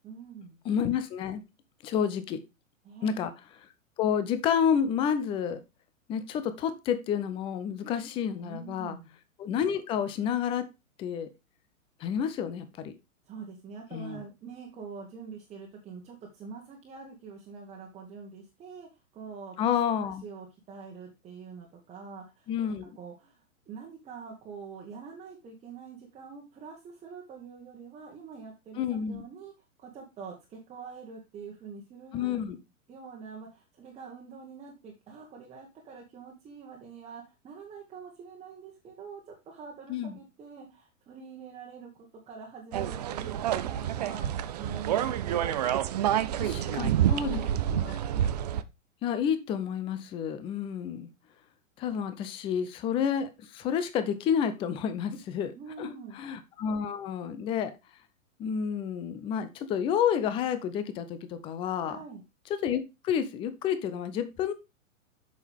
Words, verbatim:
うん。思いますね、正直。なんか、こう時間をまず、ね、ちょっと取ってっていうのも難しいのうならば、ん。こう何かをしながらってなりますよね、やっぱり。そうですね。あとはうん。ね、こう準備している時にちょっとつま先歩きをしながらこう準備して、こうああ。足を鍛えるっていうのとか、なんかうん。こう、何かこうやらないといけない時間をプラスするというよりは、今やってるうんうん。作業にこうちょっと付け加えるっていう風にするうん。ような、ま、それが運動になって、ああ、これがやったから気持ちいいまでにはならないかもしれないんですけど、ちょっとハードル下げうん。て取り入れられることから始めるといいのかな Oh, と okay. は思い Why ま don't we す go ね。anywhere It's else? my treat tonight. そうですね。いや、いいと思います。うん。多分私、それそれしかできないと思います。うん。うーん。で、うーん、ま、ちょっと用意が早くできた時とかは、はい。ちょっとゆっくりすゆっくりっていうか、ま、じゅっぷん